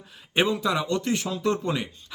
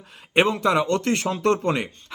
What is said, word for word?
এবং তারা অতি সন্তর্পণে